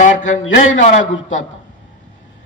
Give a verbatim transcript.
झारखंड, यही नारा गूंजता था।